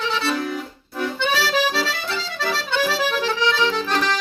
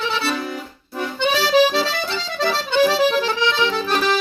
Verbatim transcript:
(no speech)